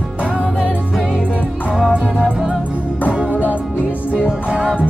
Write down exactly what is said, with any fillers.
Now that it's raining more than ever, know that we still have